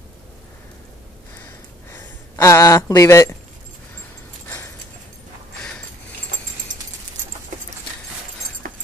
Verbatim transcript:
Uh-uh, leave it.